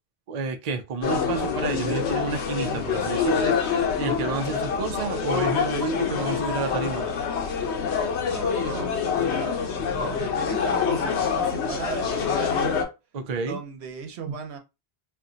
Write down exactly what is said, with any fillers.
Eh, ¿qué? Como un espacio para ellos, es como una esquinita, por así decirlo, en el que van a hacer sus cosas o hay gente que van a subir a la tarima. Ok. Donde ellos van a